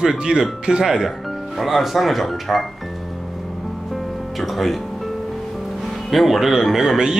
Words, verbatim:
会低的偏下一点，完了按三个角度插就可以。因为我这个玫瑰没叶。